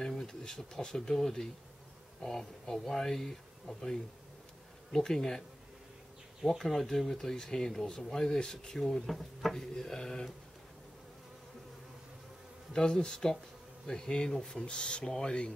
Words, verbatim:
There's the possibility of a way of being looking at what can I do with these handles, the way they're secured uh, doesn't stop the handle from sliding